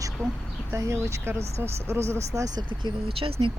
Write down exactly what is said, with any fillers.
Та гілочка розрослася в такі величезні